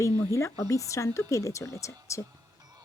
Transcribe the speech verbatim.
এই মহিলা অবিশ্রান্ত কেঁদে চলেছে।